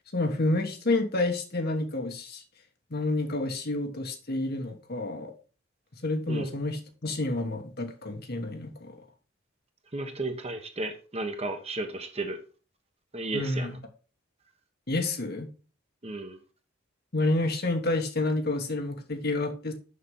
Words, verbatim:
その踏む人に対して何かをし、何かをしようとしているのか、それともその人自身は全く関係ないのか。その人に対して何かをしようとしてる。イエスやな。うん、イエス？うん。周りの人に対して何かをする目的があって、